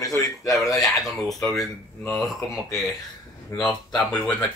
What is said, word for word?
La verdad ya no me gustó bien, no, como que no está muy buena